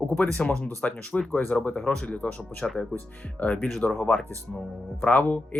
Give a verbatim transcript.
Окупитися можна достатньо швидко і заробити гроші для того, щоб почати якусь більш дороговартісну вправу. І